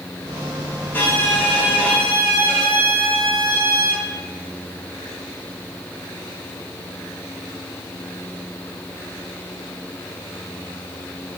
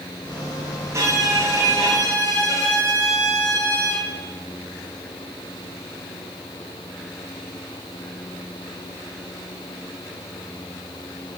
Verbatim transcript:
(no speech)